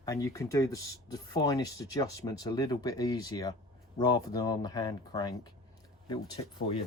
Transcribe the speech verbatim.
and you can do the, the finest adjustments a little bit easier rather than on the hand crank. Little tip for you.